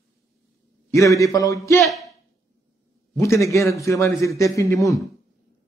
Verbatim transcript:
Ira vede falou, che? Butene guerra com Suleimani se ele tem fim de mundo.